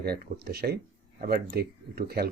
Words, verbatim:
Add করতে চাই। আবার দেখ একটু খেয়াল